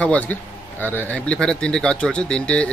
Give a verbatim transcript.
খাবো আজকে। আর অ্যাম্পলিফায়ারের তিনটে কাজ চলছে, তিনটে